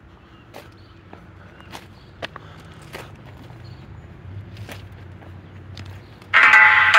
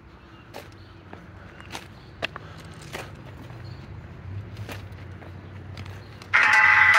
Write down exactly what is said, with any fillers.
(no speech)